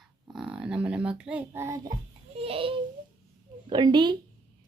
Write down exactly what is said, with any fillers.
ನಮ್ಮನೆ ಮಕ್ಕಳು ಇವಾಗ ಗೊಂಡಿ